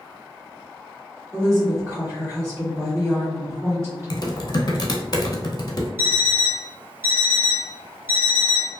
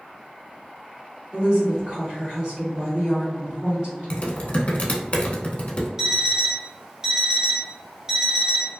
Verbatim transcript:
Elizabeth caught her husband by the arm and pointed.